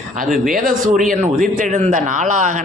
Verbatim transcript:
அது வேத சூரியன் உதித்தெழுந்த நாளாக